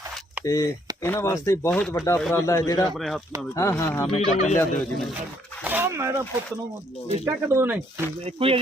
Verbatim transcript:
ਤੇ ਇਹਨਾਂ ਵਾਸਤੇ ਬਹੁਤ ਵੱਡਾ ਉਪਰਾਲਾ ਹੈ ਜਿਹੜਾ ਹਾਂ ਹਾਂ ਹਾਂ ਮੈਂ ਕਰ ਲਿਆ ਦਿਓ ਜੀ ਮੇਰਾ ਪੁੱਤ ਨੂੰ ਇੱਕਾ ਕਦੋਂ ਨੇ ਇੱਕੋ ਹੀ